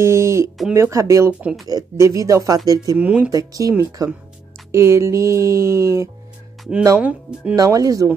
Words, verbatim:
E o meu cabelo, devido ao fato dele ter muita química, ele não, não alisou.